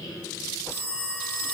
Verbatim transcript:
(no speech)